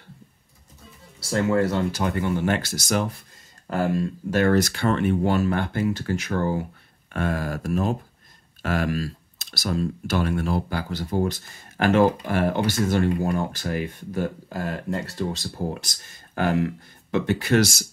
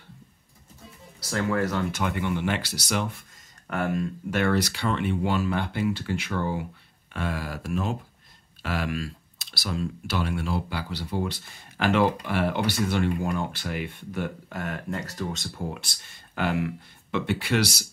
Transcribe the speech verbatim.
same way as I'm typing on the Next itself. Um, there is currently one mapping to control uh, the knob. Um, so I'm dialing the knob backwards and forwards. And uh, obviously there's only one octave that uh, Nextdoor supports. Um, but because